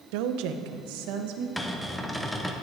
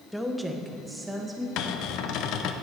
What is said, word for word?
Joe Jenkins, Sons